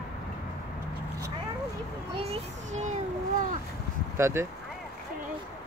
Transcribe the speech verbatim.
I don't even want to see what. Tady?